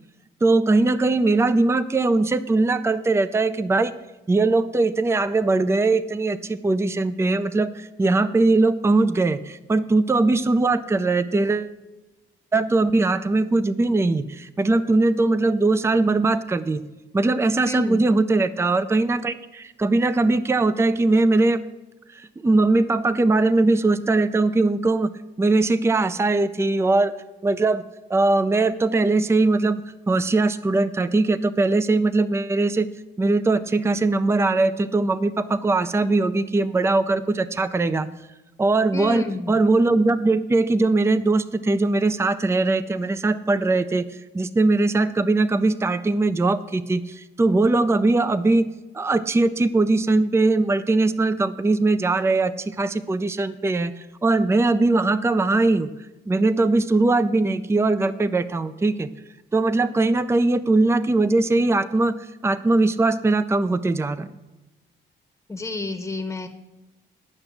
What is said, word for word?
तो कहीं न कहीं मेरा दिमाग क्या है उनसे तुलना करते रहता है कि भाई ये लोग तो इतने आगे बढ़ गए, इतनी अच्छी पोज़ीशन पे है मतलब यहाँ पे ये लोग पहुँच गए, पर तू तो अभी शुरुआत कर रहा है, तेरा तो अभी हाथ में कुछ भी नहीं, मतलब तूने तो मतलब दो साल बर्बाद कर दी। मतलब ऐसा सब मुझे होते रहता है और कहीं न कहीं, कभी न कभी क्या होता है कि मैं मेरे मम्मी-पापा के बारे में भी सोचता रहता हूँ कि उनको मेरे से क्या आशाएँ थी और मतलब अ, मैं तो पहले से ही मतलब होशियार स्टूडेंट था, ठीक है? तो पहले से ही मतलब मेरे से मेरे तो अच्छे खासे नंबर आ रहे थे, तो मम्मी-पापा को आशा भी होगी कि ये बड़ा होकर कुछ अच्छा करेगा। और वल हुँ। और वो लोग जब देखते हैं कि जो मेरे दोस्त थे, जो मेरे साथ रह रहे थे, मेरे साथ पढ़ रहे थे, जिसने मेरे साथ कभी न कभी स्टार्टिंग में जॉब की थी, तो वो लोग अभी अभी अच्छी-अच्छी पोज़ीशन पे मल्टीनेशनल कंपनीज़ में जा रहे हैं, अच्छी खासी पोज़ीशन पे हैं और मैं अभी वहाँ का वहाँ ही हूँ। मैंने तो अभी शुरुआत भी नहीं की और घर पे बैठा हूँ, ठीक है? तो मतलब कहीं न कहीं ये तुलना की वज़ह से ही आत्म आत्मविश्वास मेरा कम होते जा रहा है। जी, जी, मैं